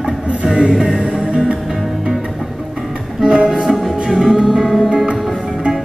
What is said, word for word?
fading. Love is only true.